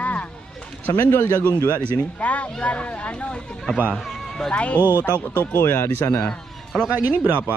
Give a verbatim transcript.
Sampean jual jagung juga di sini? Ya, jual anu itu. Apa? Baju. Oh, toko, toko ya di sana. Ya. Kalau kayak gini berapa?